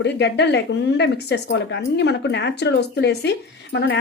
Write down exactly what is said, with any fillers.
గడ్డలు లేకుండా మిక్స్ చేసుకోవాలి. ఇప్పుడు అన్ని మనకు న్యాచురల్ వస్తువులు వేసి మనం